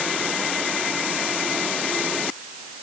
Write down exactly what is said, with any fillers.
(no speech)